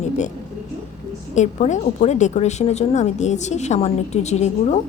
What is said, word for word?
নেবে। এরপরে উপরে ডেকোরেশনের জন্য আমি দিয়েছি সামান্য একটু জিরে গুঁড়ো